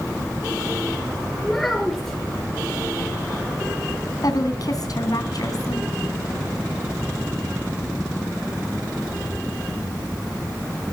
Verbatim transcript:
Mouse. Beverly kissed her rapturously.